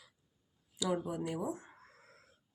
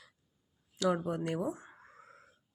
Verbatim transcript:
ನೋಡ್ಬೋದು ನೀವು.